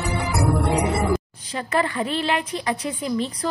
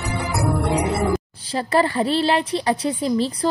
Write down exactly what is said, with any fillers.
शक्कर, हरी इलायची अच्छे से मिक्स हो